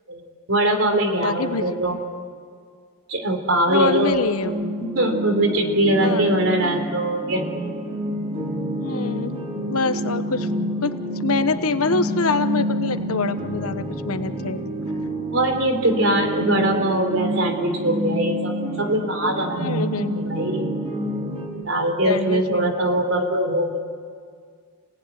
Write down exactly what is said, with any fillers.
वड़ा-पाव में क्या आगे है भजी वो तो च पाव ले लो, नॉर्मल ही है वो। उसमें चटनी लगा के हाँ। वड़ा डाल दो हो गया। हुँ, बस और कुछ कुछ मेहनत नहीं मतलब उसमें ज़्यादा मेरे को नहीं लगता वड़ा पाव में ज़्यादा कुछ मेहनत है। और नहीं तो क्या वड़ा-पाव हो गया, सैंडविच हो गया ये सब सब में कहाँ ज़्यादा हुँ, मेहनत हुँ, लगती है हुँ। भाई। डाल के दैट उसमें वाज़ ट्रू। थोड़ा-सा वो कर दो हो गया।